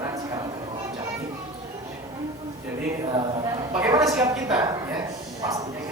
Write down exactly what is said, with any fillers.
sekarang terlalu cantik. Jadi uh, bagaimana sikap kita? Ya, pastinya